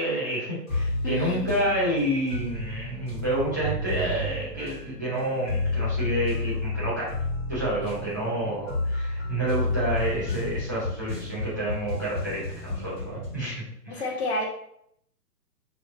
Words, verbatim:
eh, que nunca y mm, veo mucha gente eh, que, que no, que no sigue, que, como que no cae, tú sabes, como que no, no le gusta ese, esa socialización que tenemos característica a nosotros, ¿no? O sea que hay